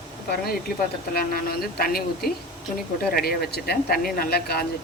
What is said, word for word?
பாருங்கள், இட்லி பாத்திரத்தில் நான் வந்து தண்ணி ஊற்றி துணி போட்டு ரெடியாக வச்சுட்டேன். தண்ணி நல்லா காஞ்சி